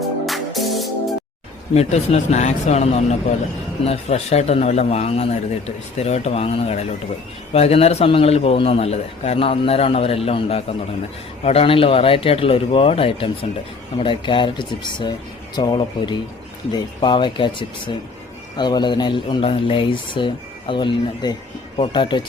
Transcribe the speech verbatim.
മിട്ടൂസിന് snacks വേണമെന്ന് പറഞ്ഞപ്പോൾ എന്നാൽ ഫ്രഷായിട്ട് തന്നെ വല്ല വാങ്ങാമെന്ന് കരുതിയിട്ട് സ്ഥിരമായിട്ട് വാങ്ങുന്ന കടയിലോട്ട് പോയി. വൈകുന്നേര സമയങ്ങളിൽ പോകുന്നത് നല്ലത്, കാരണം അന്നേരമാണ് അവരെല്ലാം ഉണ്ടാക്കാൻ തുടങ്ങുന്നത്. അവിടെ ആണെങ്കിൽ വെറൈറ്റി ആയിട്ടുള്ള ഒരുപാട് ഐറ്റംസ് ഉണ്ട്. നമ്മുടെ ക്യാരറ്റ് ചിപ്സ്, ചോളപ്പൊരി, ഇതേ പാവയ്ക്ക ചിപ്സ്, അതുപോലെ തന്നെ ഉണ്ടാകുന്ന ലേസ്, അതുപോലെ തന്നെ ഇതേ പൊട്ടാറ്റോ